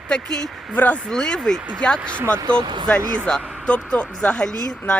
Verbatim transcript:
такий вразливий, як шматок заліза. Тобто взагалі навіть